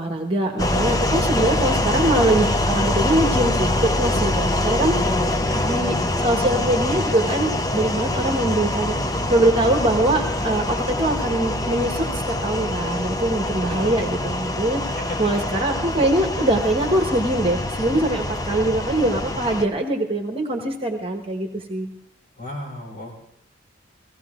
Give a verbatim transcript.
olahraga misalnya, tapi sebenarnya kalau sekarang malah lebih olahraganya nge-gym sih, fitness gitu. Karena kan di sosial media juga kan banyak banget orang memberikan memberitahu bahwa uh, otot itu akan menyusut setiap tahun kan, itu mungkin bahaya gitu. Jadi mulai sekarang aku kayaknya udah kayaknya aku harus nge-gym deh, seminggu sampai empat kali juga kan, ya nggak apa-apa, hajar aja gitu, yang penting konsisten kan, kayak gitu sih. Wow,